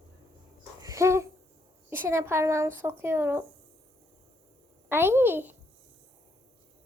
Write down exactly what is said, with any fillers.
İçine parmağımı sokuyorum. Ay.